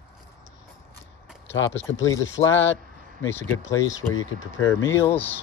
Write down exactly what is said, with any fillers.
Top is completely flat. Makes a good place where you could prepare meals.